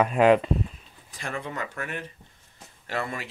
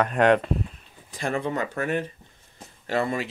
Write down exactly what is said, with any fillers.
I have ten of them I printed, and I'm going to